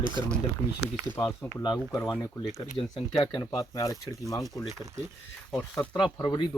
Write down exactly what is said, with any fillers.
लेकर मंडल कमीशन की सिफारिशों को लागू करवाने को लेकर जनसंख्या के अनुपात में आरक्षण की मांग को लेकर के और सत्रह फरवरी